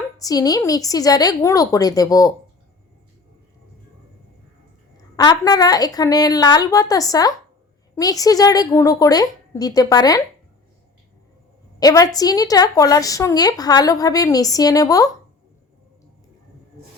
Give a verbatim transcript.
চিনি মিক্সি জারে গুঁড়ো করে দেব। আপনারা এখানে লাল বাতাসা মিক্সি জারে গুঁড়ো করে দিতে পারেন। এবার চিনিটা কলার সঙ্গে ভালোভাবে মিশিয়ে নেব।